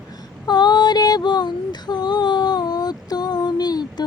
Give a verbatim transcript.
ওরে বন্ধু তুমি তো